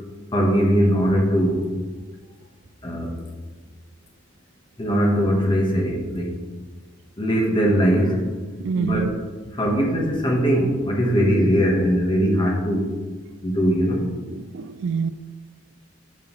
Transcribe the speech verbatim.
or maybe in order to uh, in order to, what should I say, like, live their lives. But Mm-hmm. forgiveness is something what is very rare and very hard to do, you know. Mm-hmm.